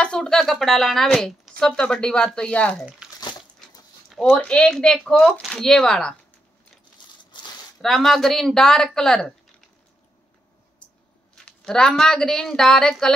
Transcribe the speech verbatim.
Suit का कपड़ा लाना वे, सब तो बड़ी बात तो यह है। और एक देखो ये वाला Rama green dark colour, Rama green dark colour